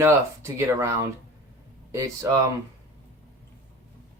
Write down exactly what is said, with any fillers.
enough to get around. It's um